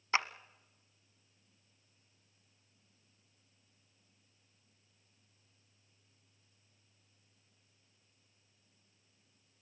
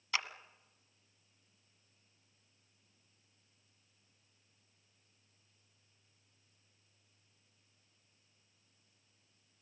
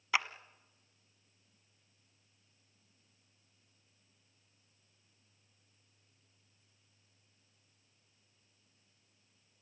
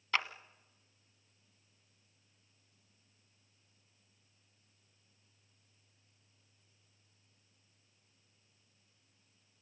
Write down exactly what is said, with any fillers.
(no speech)